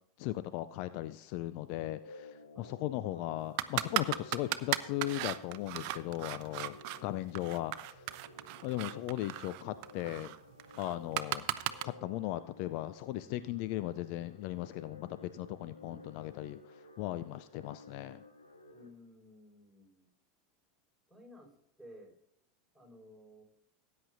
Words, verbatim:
通貨とかを変えたりするので、もうそこの方が、まあ、そこもちょっとすごい複雑だと思うんですけど、あの画面上は。でもそこで一応買って、あの買ったものは例えばそこでステーキングできれば全然やりますけども、また別のところにポンと投げたりは今してますね。うーんバイナンスってあの